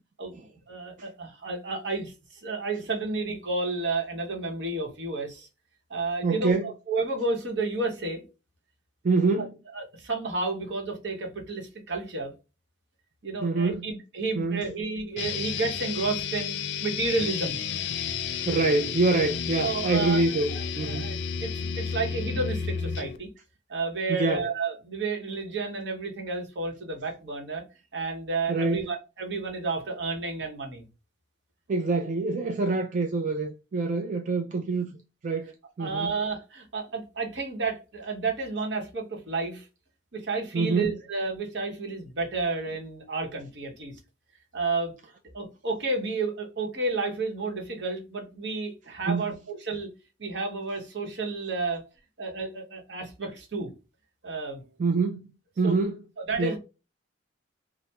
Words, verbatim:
Oh, uh, I, I, I I suddenly recall uh, another memory of U S. Uh, you know, Okay. whoever goes to the U S A, Mm-hmm. uh, somehow because of their capitalistic culture, you know, uh, Mm-hmm. he he uh, Mm. he uh, he gets engrossed in materialism. Right. You're right. Yeah, So I uh, agree with you. Mm-hmm. it's it's like a hedonistic society uh, where Yeah. uh, where religion and everything else falls to the back burner, and uh, Right. everyone everyone is after earning and money. Exactly. It's, it's a rat race over there. You are you're completely right. Mm-hmm. Uh, I, I think that uh, that is one aspect of life which I feel is Mm-hmm. uh, which I feel is better in our country at least. Uh, o- okay, we uh, okay, life is more difficult, but we have our social we have our social uh, uh, uh, uh, aspects too. Uh, Mm-hmm. so, Mm-hmm. so that is Yeah.